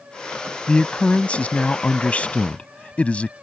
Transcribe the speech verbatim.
The occurrence is now understood. It is a